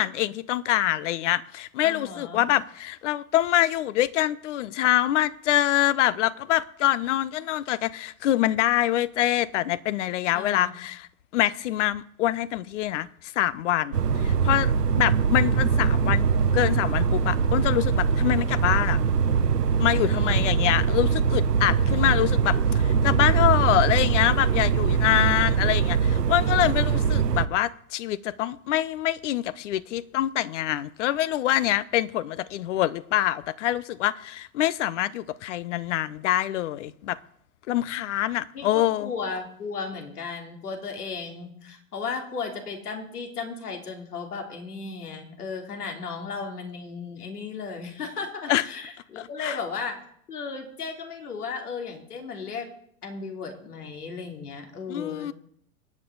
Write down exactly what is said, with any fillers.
เองที่ต้องการอะไรอย่างเงี้ยไม่อ๋อรู้สึกว่าแบบเราต้องมาอยู่ด้วยกันตื่นเช้ามาเจอแบบแล้วก็แบบก่อนนอนก็นอนก่อนกันคือมันได้เว้ยเจ้แต่ในเป็นในระยะเวลาแม็กซิมัมอ้วนให้เต็มที่เลยนะสามวันพอแบบมันเป็นสามวันเกินสามวันปุ๊บอะอ้วนจะรู้สึกแบบทำไมไม่กลับบ้านอะมาอยู่ทำไมอย่างเงี้ยรู้สึกอึดอัดขึ้นมารู้สึกแบบกลับบ้านเถอะอะไรอย่างเงี้ยแบบอย่าอยู่นานอะไรอย่างเงี้ยอ้วนก็เลยไม่รู้สึกแบบว่าชีวิตจะต้องไม่ไม่อินกับชีวิตที่ต้องแต่งงานก็ไม่รู้ว่าเนี้ยเป็นผลมาจากอินโทรเวิร์หรือเปล่าแต่แค่รู้สึกว่าไม่สามารถอยู่กับใครนานๆได้เลยแบบรำคาญอ่ะนี่โอ้ก็กลัวกลัวเหมือนกันกลัวตัวเองเพราะว่ากลัวจะไปจ้ำจี้จ้ำชัยจนเขาแบบไอ้นี่ไงเออขนาดน้องเรามันยังไอ้นี่เลยแล้วก็เลยแบบว่าคือเจ๊ก็ไม่รู้ว่าเอออย่างเจ๊มันเรียก ambivert ไหมอะไรอย่างเงี้ยเอออืม